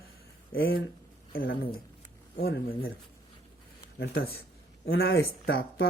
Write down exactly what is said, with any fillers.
en, en la nube o en el monedero. Entonces, una vez tapa